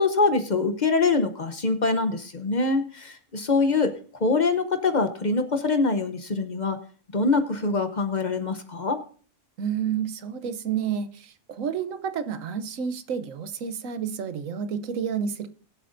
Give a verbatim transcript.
のサービスを受けられるのか心配なんですよね。そういう高齢の方が取り残されないようにするには、どんな工夫が考えられますか？うーん、そうですね。高齢の方が安心して行政サービスを利用できるようにする。